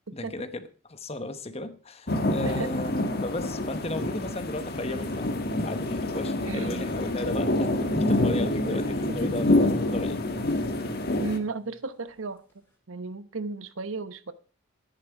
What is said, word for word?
ده كده كده خلصانه بس كده. آه فبس فانت لو جيتي مثلا دلوقتي افهمك بقى عادي نخش حلو اللي احنا قلناه ده بقى، تختاري عليك دلوقتي تختاري ده ولا ده تختاري ايه؟ ما قدرت اختار حاجة واحدة، يعني ممكن شوية وشوية.